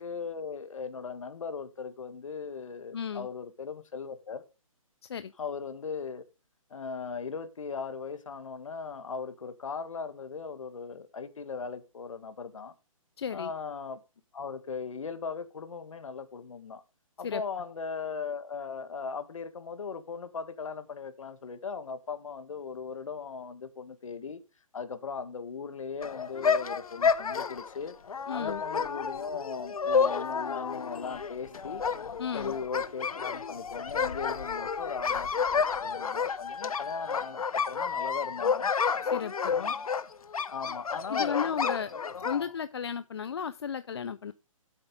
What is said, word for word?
என்னோட நண்பர் ஒருத்தருக்கு வந்து ம். அவர் ஒரு பெரும் செல்வந்தர். சரி. அவர் வந்து அ இருபத்தி ஆறு வயசு ஆனோன, அவருக்கு ஒரு கார்லாம் இருந்தது. அவர் ஒரு ஐடில வேலைக்கு போற நபர் தான். ஆ சரி. அவருக்கு இயல்பாவே குடும்பமுமே நல்ல குடும்பம் தான். அப்போ சிறப்பு. அந்த அ அ அப்படி இருக்கும்போது ஒரு பொண்ணு பார்த்து கல்யாணம் பண்ணி வைக்கலான்னு சொல்லிட்டு, அவங்க அப்பா, அம்மா வந்து ஒரு வருடம் வந்து பொண்ணு தேடி, அதுக்கப்புறம் அந்த ஊர்லயே வந்து ஒரு பொண்ணு கண்டுபிடிச்சு, அந்த ம். பொண்ணு கூடயும் அ என்னென்ன என்னென்னலாம் பேசி, சரி ம். ஓகே கல்யாணம் பண்ணிக்கலான்னு என்கேஜ்மென்ட் வச்சு ஒரு ஆறு மாசம் கழிச்சு கல்யாணம்லாம் பண்ணி, கல்யாணம் ஆனதுக்கு அப்புறமா நல்லா தான் இருந்தாங்க. சிறப்பு. அப்புறம் ஆமா. ஆனா இது ஒரு வந்து ஆறு அவங்க மாசத்துக்கு அப்புறம் சொந்தத்துல கல்யாணம் பண்ணாங்களா? அசல்ல கல்யாணம் பண்ண